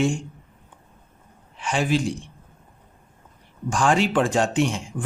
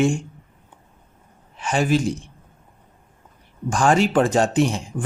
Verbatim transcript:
heavily भारी पड़ जाती हैं।